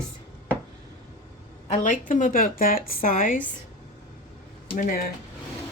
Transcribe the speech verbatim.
I like them about that size. I'm gonna